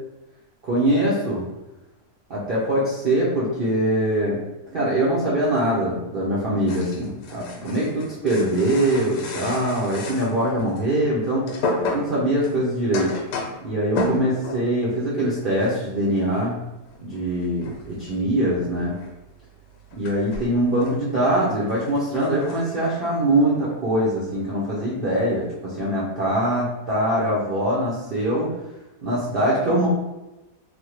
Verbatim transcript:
Conheço, até pode ser, porque, cara, eu não sabia nada da minha família, assim. Ah, meio que tudo se perdeu e tal, aí que minha avó já morreu, então eu não sabia as coisas direito. E aí eu comecei, eu fiz aqueles testes de D N A, de etnias, né? E aí tem um banco de dados, ele vai te mostrando, aí eu comecei a achar muita coisa, assim, que eu não fazia ideia. Tipo assim, a minha tataravó nasceu na cidade que eu